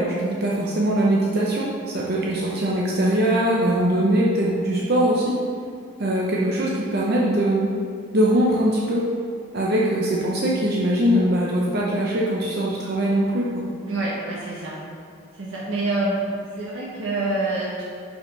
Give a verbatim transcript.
Je ne dis pas forcément la méditation, ça peut être les sorties en extérieur, les randonnées, peut-être du sport aussi. Euh, quelque chose qui permette de, de rompre un petit peu avec ces pensées qui, j'imagine, ne bah, doivent pas te lâcher quand tu sors du travail non plus. Ouais, ouais, c'est ça. C'est ça. Mais euh, c'est vrai que